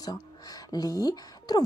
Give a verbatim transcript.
lì